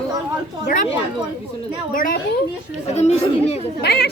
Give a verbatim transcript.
বড় বড় মিষ্টি নিয়ে